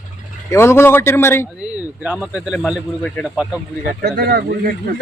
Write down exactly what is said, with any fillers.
ఎవరు కూడా కొట్టారు మరి? అది గ్రామ పెద్దలే మళ్ళీ గుడి పెట్టాడు, పక్క గుడి కట్టాడు.